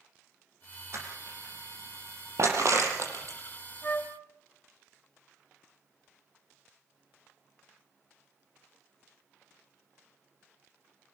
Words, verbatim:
(no speech)